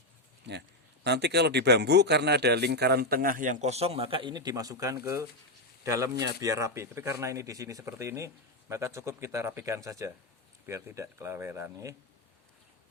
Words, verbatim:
Ya. Nanti kalau di bambu karena ada lingkaran tengah yang kosong, maka ini dimasukkan ke dalamnya biar rapi. Tapi karena ini di sini seperti ini, maka cukup kita rapikan saja biar tidak kelaweran nih.